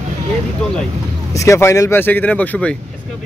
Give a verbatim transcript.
ये दी दो गाय। इसके फाइनल पैसे कितने बख्शू भाई?